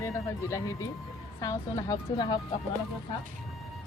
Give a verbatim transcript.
নহয় বিলাহী দি চাওঁচোন আহকচোন আহক আপোনালোকে চাওক